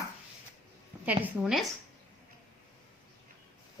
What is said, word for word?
That is known as